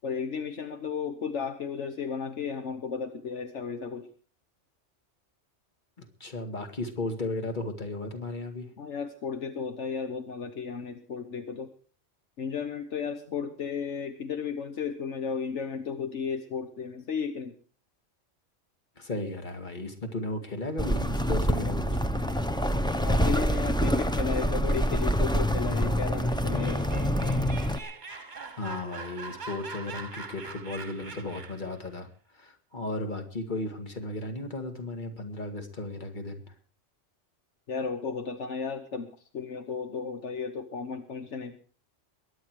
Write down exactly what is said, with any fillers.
पर एग्जीबिशन मतलब वो खुद आके उधर से बना के हम हमको बताते थे ऐसा वैसा कुछ। अच्छा, बाकी स्पोर्ट्स डे वगैरह तो होता ही होगा तुम्हारे यहाँ भी। हाँ यार स्पोर्ट्स डे तो होता है यार, बहुत मजा किया हमने स्पोर्ट्स डे को तो। इंजॉयमेंट तो यार स्पोर्ट्स डे किधर भी कौन से स्कूल में जाओ इंजॉयमेंट तो होती है स्पोर्ट्स डे में, सही है कि नहीं? सही कह रहा है भाई। इसमें तूने वो खेला है कभी स्पोर्ट्स वगैरह कुछ? खेले हैं यार, क्रिकेट खेला है, कबड्डी खेली, खो खो खेला है, कैरम खेला है। हाँ भाई, स्पोर्ट्स वगैरह में क्रिकेट फुटबॉल खेलने में तो बहुत मज़ा आता था। और बाकी कोई फंक्शन वगैरह नहीं होता था तुम्हारे यहाँ पंद्रह अगस्त वगैरह के दिन? यार वो तो होता था ना यार, सब स्कूल में तो वो तो होता ही है, तो कॉमन फंक्शन है।